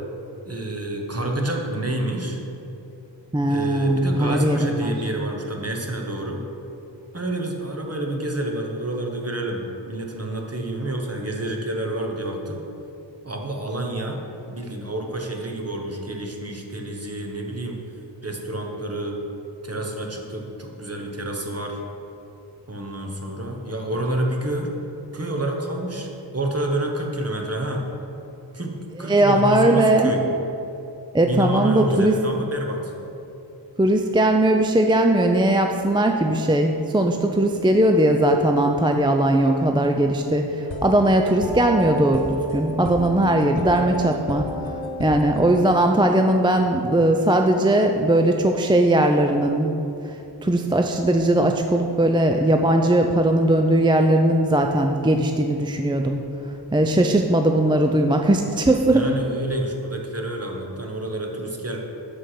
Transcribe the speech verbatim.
Ee, Kargıcak mı neymiş? Ee, bir de Hmm, Gazi Paşa olabilir diye bir yer belki. varmış da Mersin'e doğru. Öyle biz arabayla bir gezelim hadi buralarda görelim. Milletin anlattığı gibi mi yoksa gezilecek yerler var mı diye baktım. Abla Alanya bildiğin Avrupa şehri gibi olmuş. Gelişmiş, denizi, ne bileyim restoranları, terasına çıktık. Çok güzel bir terası var. Ondan sonra ya oralara bir gör. Köy olarak kalmış. Ortada dönen kırk kilometre ha. kırk, kırk E kilometre ama sonrası öyle. köy. E tamam Binalar da güzel turist ama berbat. turist gelmiyor, bir şey gelmiyor. Niye yapsınlar ki bir şey? Sonuçta turist geliyor diye zaten Antalya, Alanya o kadar gelişti. Adana'ya turist gelmiyor doğru düzgün. Adana'nın her yeri derme çatma. Yani o yüzden Antalya'nın ben e, sadece böyle çok şey yerlerinin, turiste aşırı derecede açık olup böyle yabancı paranın döndüğü yerlerinin zaten geliştiğini düşünüyordum. E, şaşırtmadı bunları duymak açıkçası. Yani öyleymiş buradakiler öyle anlattı. Hani oralara turist gel